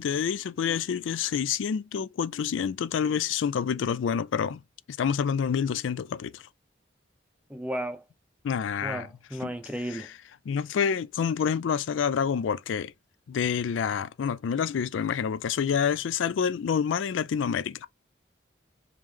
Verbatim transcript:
de ahí se podría decir que seiscientos, cuatrocientos, tal vez si son capítulos buenos, pero estamos hablando de mil doscientos capítulos. Wow. Ah, Wow. No, increíble. no fue como por ejemplo la saga Dragon Ball, que de la... Bueno, también la has visto, me imagino, porque eso ya eso es algo de- normal en Latinoamérica.